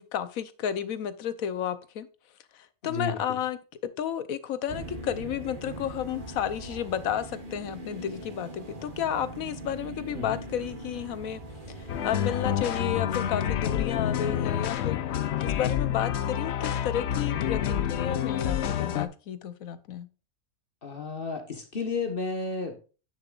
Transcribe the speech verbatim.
काफ़ी करीबी मित्र थे वो आपके। तो मैं जी, बिल्कुल। अ, क तो एक होता है ना कि करीबी मित्र को हम सारी चीज़ें बता सकते हैं, अपने दिल की बातें भी। तो क्या आपने इस बारे में कभी हुँ। बात करी कि हमें अ, मिलना चाहिए या फिर काफ़ी दूरियाँ आ गई हैं या फिर इस बारे में बात करी और किस तरह की प्रतिक्रिया मिली आपको अगर बात की तो फिर आपने? अ, इसके लिए मैं